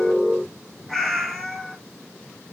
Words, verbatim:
(no speech)